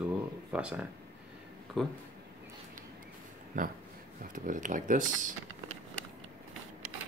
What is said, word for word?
So Wasser. Cool. Now, you have to put it like this.